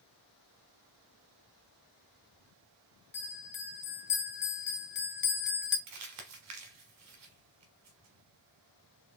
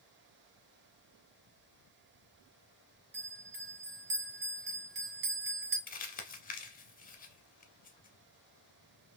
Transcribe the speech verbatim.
(no speech)